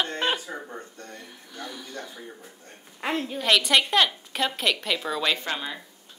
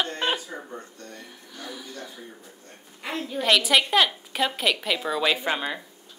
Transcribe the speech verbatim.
It's her birthday. I would do that for your birthday. I didn't do it. Hey, take that cupcake paper away from her.